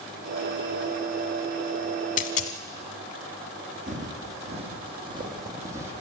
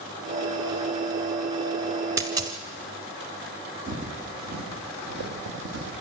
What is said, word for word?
(no speech)